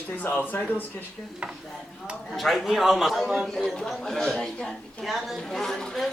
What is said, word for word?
Teyze alsaydınız keşke. Çay niye almaz? Evet.